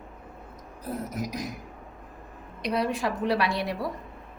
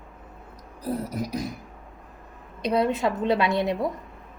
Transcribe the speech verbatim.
এবার আমি সবগুলো বানিয়ে নেব।